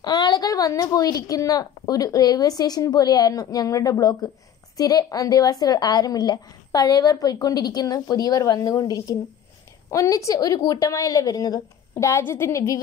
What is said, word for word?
ആളുകൾ വന്നു പോയിരിക്കുന്ന ഒരു റെയിൽവേ സ്റ്റേഷൻ പോലെയായിരുന്നു ഞങ്ങളുടെ ബ്ലോക്ക്. സ്ഥിര അന്തേവാസികൾ ആരുമില്ല. പഴയവർ പോയിക്കൊണ്ടിരിക്കുന്നു, പുതിയവർ വന്നുകൊണ്ടിരിക്കുന്നു. ഒന്നിച്ച് ഒരു കൂട്ടമായല്ല വരുന്നത്. രാജ്യത്തിൻ്റെ വിവിധ